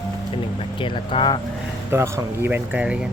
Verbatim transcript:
เป็นหนึ่งบัคเก็ตแล้วก็ตัวของ Evangelion